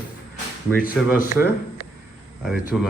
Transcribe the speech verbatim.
মিটসে বাসছে আর এই চুলা